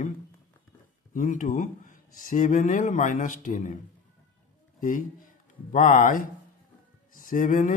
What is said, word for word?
into seven L minus ten M এই by seven